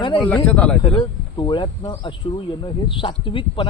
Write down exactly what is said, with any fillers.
लक्षात आलं खरं डोळ्यातनं अश्रू येणं हे सात्विकपणा